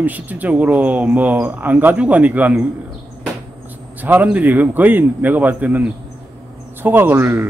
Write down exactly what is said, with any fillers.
실질적으로 뭐 안 가지고 가니까 사람들이 거의 내가 봤을 때는 소각을